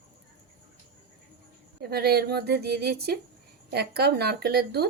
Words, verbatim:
এবারে এর মধ্যে দিয়ে দিয়েছি এক কাপ নারকেলের দুধ।